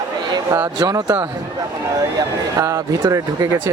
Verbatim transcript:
জনতা ভিতরে ঢুকে গেছে।